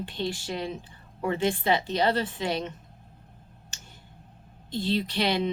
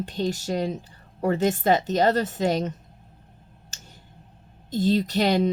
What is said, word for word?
impatient or this, that, the other thing, you can